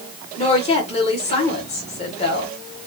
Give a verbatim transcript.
Nor yet Lily's silence, said Belle.